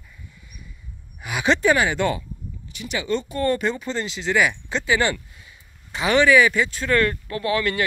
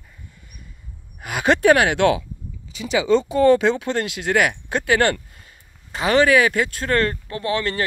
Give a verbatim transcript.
아, 그때만 해도 진짜 없고 배고프던 시절에, 그때는 가을에 배추를 뽑아오면요